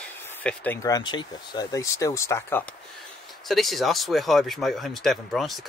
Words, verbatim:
fifteen grand cheaper. So they still stack up. So this is us. We're Highbridge Motorhomes Devon branch. The